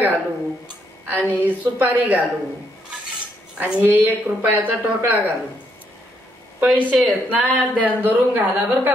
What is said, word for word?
घालू आणि सुपारी घालू आणि हे एक रुपयाचा ठोकळा घालू. पैसे आहेत ना ध्यान धरून घाला बर का.